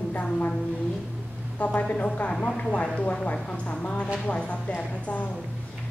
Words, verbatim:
ดังวันนี้ต่อไปเป็นโอกาสมอบถวายตัวถวายความสามารถและถวายทรัพย์แด่พระเจ้า